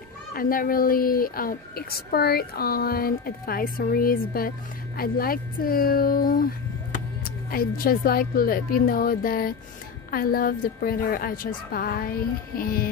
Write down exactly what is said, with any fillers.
I'm not really uh, expert on advisories, but I'd like to I'd just like to let you know that I love the printer I just buy, and